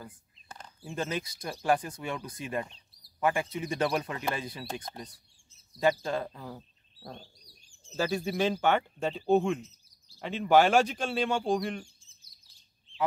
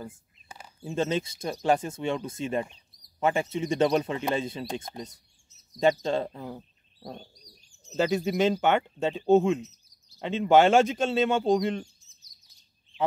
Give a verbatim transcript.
In the next uh, classes we have to see that what actually the double fertilization takes place. That uh, uh, uh, that is the main part, that ovule. And in biological name of ovule